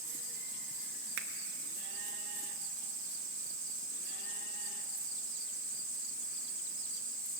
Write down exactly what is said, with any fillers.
(no speech)